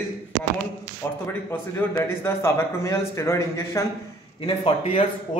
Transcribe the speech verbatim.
common orthopedic procedure, that is the subacromial steroid injection in a forty years old